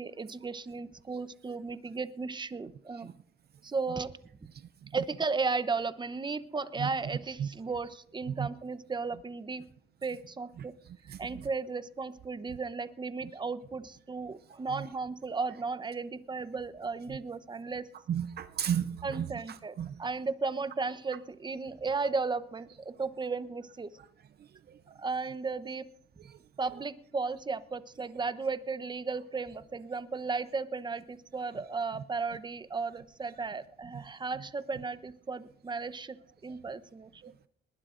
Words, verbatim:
education in schools to mitigate misuse. Um, so ethical A I development, need for A I ethics boards in companies developing deep fake software, encourage responsible design, like limit outputs to non-harmful or non-identifiable uh, individuals unless consented, and promote transparency in A I development to prevent misuse. And uh, the public policy approach, like graduated legal frameworks, example lighter penalties for uh, parody or satire, harsher penalties for malicious impersonation.